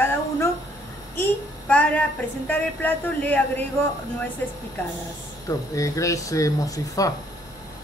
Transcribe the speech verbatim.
cada uno. Y para presentar el plato le agrego nueces picadas. טוב, גרייס מוסיפה